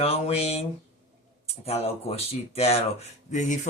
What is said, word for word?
going. Tá lá o coxinha inteiro.